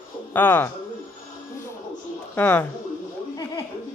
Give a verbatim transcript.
啊啊。